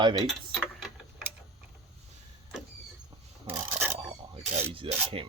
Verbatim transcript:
five eighths. Oh, look how easy that came.